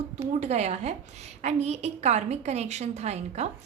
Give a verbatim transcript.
टूट गया है एंड ये एक कार्मिक कनेक्शन था इनका।